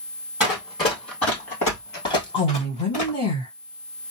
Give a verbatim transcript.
Only women there.